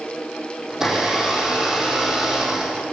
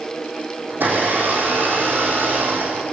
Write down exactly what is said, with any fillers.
(no speech)